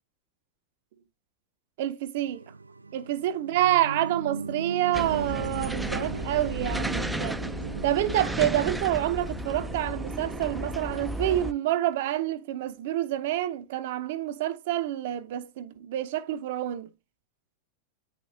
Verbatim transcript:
الفسيخ. الفسيخ ده عادة مصرية من زمان قوي يعني. طب انت بت... طب انت عمرك اتفرجت على مسلسل مثلا؟ على فيلم مرة بقلب في مسبيرو زمان كانوا عاملين مسلسل بس بشكل فرعوني.